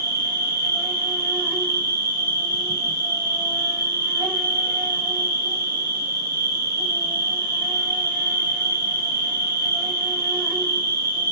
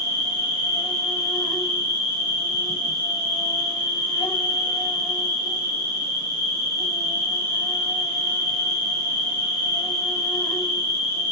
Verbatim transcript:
(no speech)